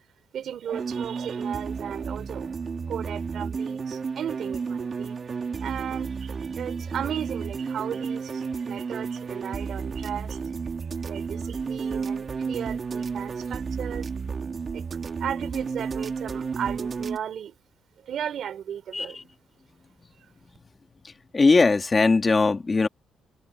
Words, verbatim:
which includes smoke signals and also coded drum beats, anything it might be. And it's amazing like how these methods relied on trust, like discipline and clear dance structure, like attributes that made some albums nearly really unbeatable. Yes, and uh, you know.